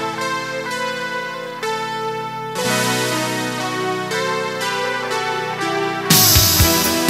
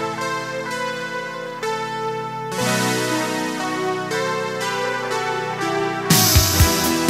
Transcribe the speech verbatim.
(no speech)